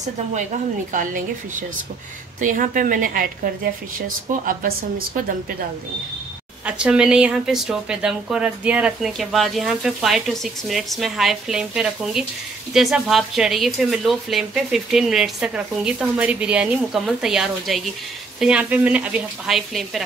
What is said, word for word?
खत्म होएगा हम निकाल लेंगे फिशेस को। तो यहाँ पे मैंने ऐड कर दिया फिशेस को। अब बस हम इसको दम पे डाल देंगे। अच्छा, मैंने यहाँ पे स्टोव पे दम को रख दिया। रखने के बाद यहाँ पे फाइव टू सिक्स मिनट्स में हाई फ्लेम पे रखूँगी। जैसा भाप चढ़ेगी फिर मैं लो फ्लेम पे फिफ्टीन मिनट्स तक रखूँगी तो हमारी बिरयानी मुकम्मल तैयार हो जाएगी। तो यहाँ पे मैंने अभी हाई फ्लेम पे